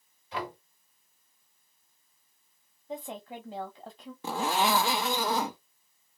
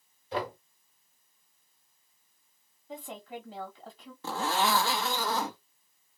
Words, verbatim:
The sacred milk of com-